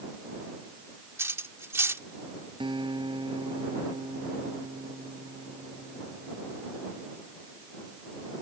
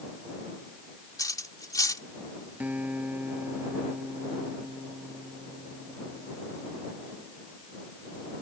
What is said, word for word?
(no speech)